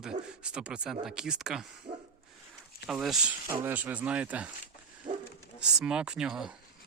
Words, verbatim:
стопроцентна кістка. Але ж, але ж ви знаєте, смак в нього